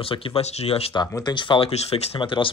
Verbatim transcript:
Isso aqui vai se desgastar. Muita gente fala que os fakes têm material